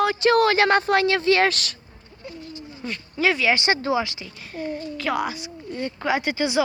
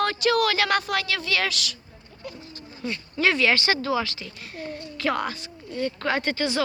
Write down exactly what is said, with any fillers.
Që Ola ma thua një vjersh? Një vjersh, se duashti? Kjo, atë të zonë.